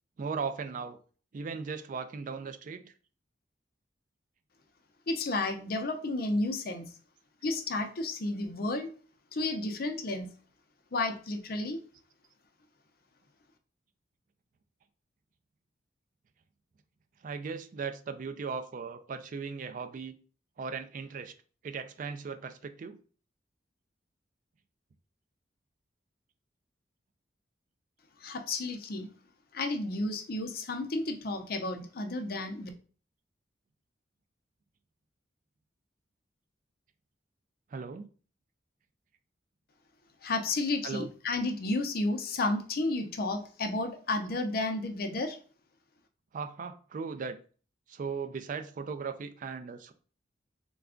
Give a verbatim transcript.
more often now, even just walking down the street. It's like developing a new sense. You start to see the world through a different lens, quite literally. I guess that's the beauty of uh, pursuing a hobby or an interest. It expands your perspective. Absolutely. And it gives you something to talk about other than with. Hello? Absolutely. Hello? And it gives you something you talk about other than the weather. Haha, true that. So, besides photography and uh,